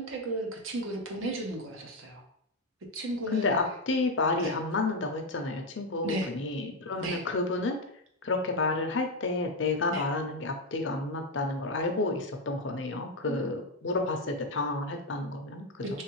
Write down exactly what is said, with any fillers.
선택을 그 친구를 보내주는 거였었어요. 그 근데 친구는 앞뒤 말이 네. 안 맞는다고 했잖아요, 네. 친구분이. 그러면은 네. 그분은 그렇게 말을 할 때 내가 네. 말하는 게 앞뒤가 안 맞다는 걸 알고 있었던 거네요. 그 물어봤을 때 당황을 했다는 거면. 그죠? 그렇죠.